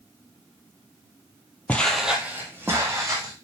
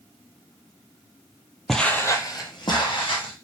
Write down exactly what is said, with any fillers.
(no speech)